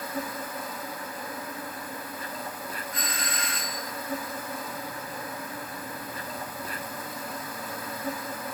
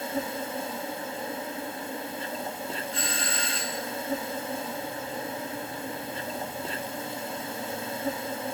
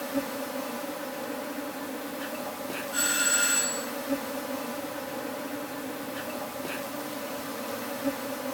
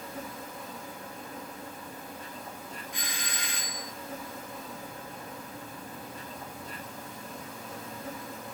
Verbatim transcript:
(no speech)